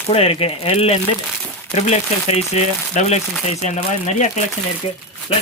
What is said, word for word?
கூட இருக்குது. எல்லேருந்து triple XL size, double XL size அந்த மாதிரி நிறையா கலெக்ஷன் இருக்குது.